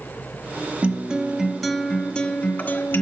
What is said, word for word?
(no speech)